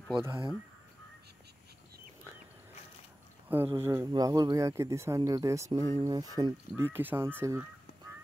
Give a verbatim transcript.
पौधा है। और राहुल भैया के दिशा निर्देश में ही मैं फिर बी किसान से भी